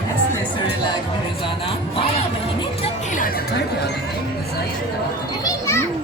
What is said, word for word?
Necessarily like Arizona. Why am I in it?